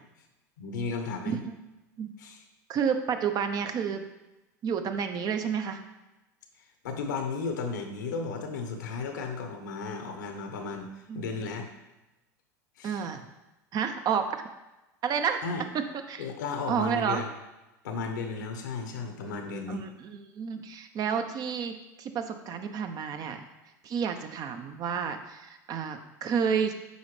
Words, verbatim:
พี่มีคำถามไหมคือปัจจุบันเนี่ยคืออยู่ตำแหน่งนี้เลยใช่ไหมคะปัจจุบันนี้อยู่ตำแหน่งนี้ต้องบอกว่าตำแหน่งสุดท้ายแล้วกันก่อนออกมาออกงานมาประมาณเดือนหนึงแล้วเออฮะออกอะไรนะ ใช่ลาอ อกมาออกเลยเหรอเดือนประมาณเดือนหนึงแล้วใช่ใช่ประมาณเดือนหนึ่งอืมอืมแล้วที่ที่ประสบการณ์ที่ผ่านมาเนี่ยพี่อยากจะถามว่าอ่าเคย